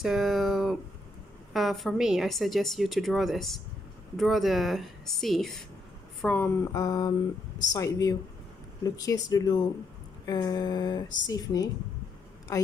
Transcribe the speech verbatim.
So uh, for me, I suggest you to draw this. Draw the sieve from um, side view. Lukis dulu uh, sieve ni.